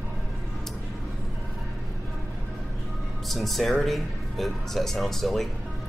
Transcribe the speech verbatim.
Sincerity? Does that sound silly?